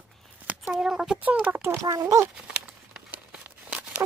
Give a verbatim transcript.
저 이런 거 붙이는 거 같은 거 좋아하는데